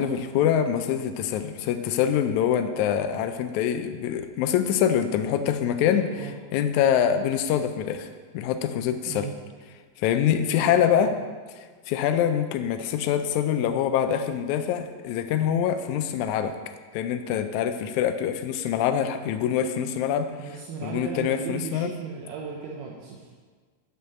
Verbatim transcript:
في الكورة مصيدة التسلل، مصيدة التسلل اللي هو انت عارف انت ايه ب- مصيدة التسلل انت بنحطك في مكان، انت بنصطادك من الاخر، بنحطك في مصيدة التسلل. فاهمني؟ في حالة بقى، في حالة ممكن ما تحسبش على التسلل لو هو بعد اخر مدافع، اذا كان هو في نص ملعبك، لان انت انت عارف الفرقة بتبقى في نص ملعبها، الجون واقف في نص ملعب، نص والجون ملعبها التاني واقف في نص ملعب. بيمشي من الاول كده بعد الصفر.